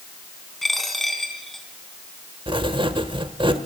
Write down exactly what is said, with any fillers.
(no speech)